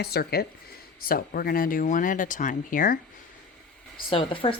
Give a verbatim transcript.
circuit. So we're going to do one at a time here. So the first